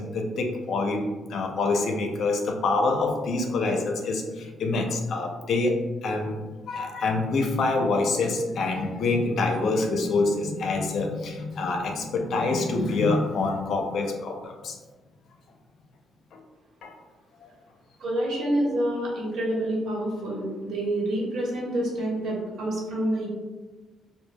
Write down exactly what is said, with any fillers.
the tech poli- uh, policymakers, the power of these horizons is immense. Uh, they um, amplify voices and bring diverse resources as uh, uh, expertise to bear on complex problems. Coalition is uh, incredibly powerful. They represent the strength that comes from the